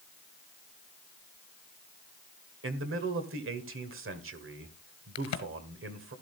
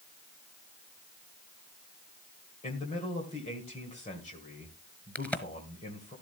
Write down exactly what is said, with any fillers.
In the middle of the eighteenth century, Buffon in